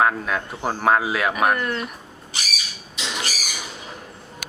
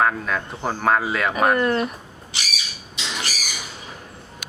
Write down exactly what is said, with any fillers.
มันนะทุกคนมันเลยอ่ะมัน